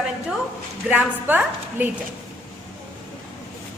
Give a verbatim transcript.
seven two grams per liter.